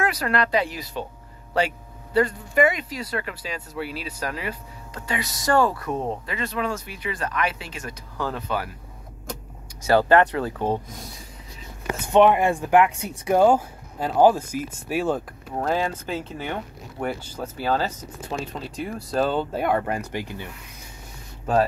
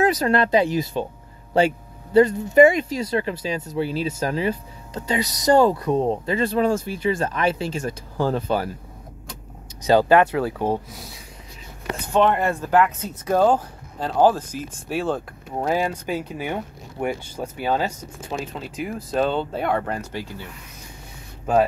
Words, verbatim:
Sunroofs are not that useful. Like, there's very few circumstances where you need a sunroof, but they're so cool. They're just one of those features that I think is a ton of fun. So that's really cool. As far as the back seats go, and all the seats, they look brand spanking new, which, let's be honest, it's twenty twenty-two, so they are brand spanking new. But